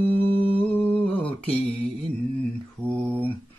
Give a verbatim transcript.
ถิ่นหุง